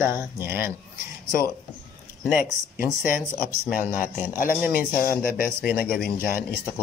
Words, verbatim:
Basta, yan. So, next, yung sense of smell natin. Alam niyo minsan, ang the best way na gawin dyan is to